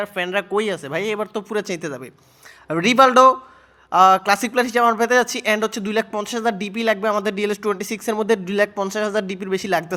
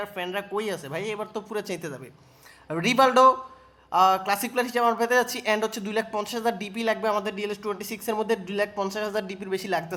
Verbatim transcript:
ফ্যানরা কই আছে ভাই, এবার তো পুরো চেতে যাবে। রিভালডো ক্লাসিক প্লেয়ার হিসেবে আমরা পেতে যাচ্ছি, অ্যান্ড হচ্ছে দুই লাখ পঞ্চাশ হাজার ডিপি লাগবে আমাদের ডিএলএস টোয়েন্টি সিক্সের মধ্যে, দুই লাখ পঞ্চাশ হাজার ডিপির বেশি লাগতে